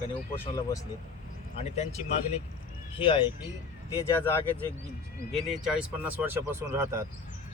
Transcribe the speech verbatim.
आणि उपोषणाला बसले आणि त्यांची मागणी ही आहे की ते ज्या जागेत जे गेली चाळीस पन्नास वर्षापासून राहतात